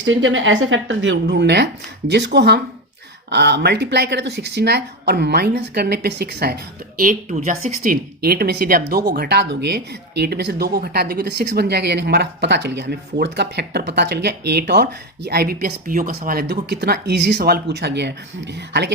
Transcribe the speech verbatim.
Sixteen में ऐसे factor ढूंढने हैं जिसको हम मल्टीप्लाई करें तो सिक्सटीन आए और माइनस करने पे सिक्स आए। तो एट टू जा सिक्सटीन, एट में से यदि आप दो को घटा दोगे, एट में से दो को घटा दोगे तो सिक्स बन जाएगा, यानी हमारा पता चल गया, हमें फोर्थ का फैक्टर पता चल गया एट। और ये आईबीपीएस पीओ का सवाल है, देखो कितना इजी सवाल पूछा गया है। हालांकि